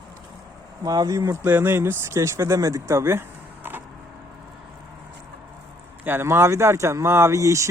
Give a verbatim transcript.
Mavi yumurtlayanı henüz keşfedemedik tabii. Yani mavi derken mavi, yeşil